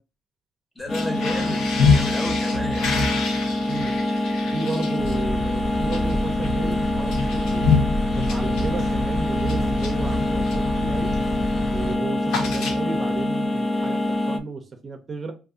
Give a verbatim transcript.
لا لا لا جامد جامد قوي كمان. في برضه في برضه مسلسل تاني اتعرض في تركي، كان على كده كان جايب دور اللي هو عنده أطفال أحلام، وهو سافر أجنبي، بعدين حاجة بتحصل له والسفينة بتغرق،